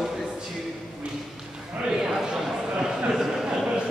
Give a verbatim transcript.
It's too weak.